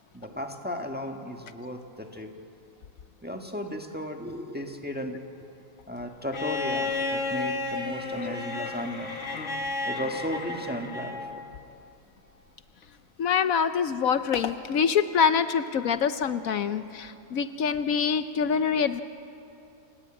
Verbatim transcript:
The pasta alone is worth the trip. We also discovered this hidden uh, trattoria that made the most amazing lasagna. It was so rich and flavorful. My mouth is watering. We should plan a trip together sometime. We can be culinary